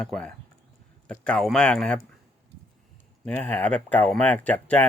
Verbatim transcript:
มากกว่าแต่เก่ามากนะครับเนื้อหาแบบเก่ามากจัดจ้าน